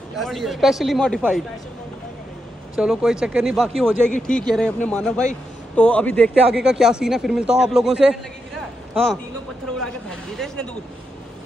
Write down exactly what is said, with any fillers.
Specially modified. चलो कोई चक्कर नहीं, बाकी हो जाएगी, ठीक कह रहे हैं अपने मानव भाई। तो अभी देखते हैं आगे का क्या सीन है, फिर मिलता हूँ आप लोगों से। हाँ, तीनों पत्थर उड़ा के फेंक दिए थे इसने दूर।